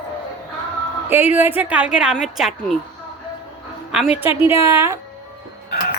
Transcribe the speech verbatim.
এই রয়েছে কালকের আমের চাটনি। আমের চাটনিটা